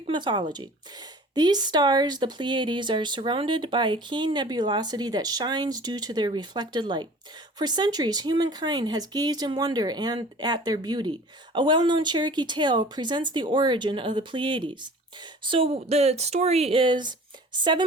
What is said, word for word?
mythology. These stars, the Pleiades, are surrounded by a keen nebulosity that shines due to their reflected light. For centuries, humankind has gazed in wonder and at their beauty. A well-known Cherokee tale presents the origin of the Pleiades. So the story is seven